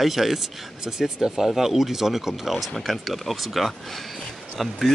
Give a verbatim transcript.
ist, als das jetzt der Fall war. Oh, die Sonne kommt raus. Man kann es, glaube ich, auch sogar am Bild